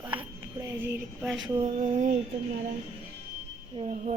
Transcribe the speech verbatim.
આપણે હજી પાછું હવે હું તમારા